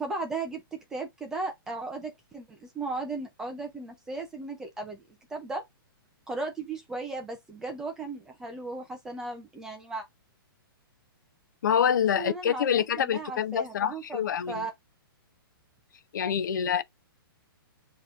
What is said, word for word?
فبعدها جبت كتاب كده عقدك اسمه عقد عقدك النفسية سجنك الأبدي. الكتاب ده قرأت فيه شوية بس بجد هو كان حلو، وحاسة أنا يعني مع ما هو ال- إن أنا الكاتب اللي المعلومات كتب كلها الكتاب ده عارفاها بصراحة فاهمة. ف... حلو ف... قوي. يعني ال-